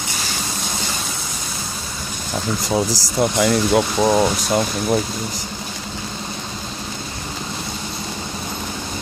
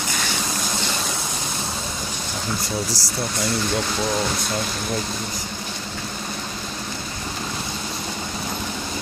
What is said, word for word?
I think for this stuff I need GoPro or something like this.